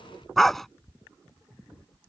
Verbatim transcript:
(no speech)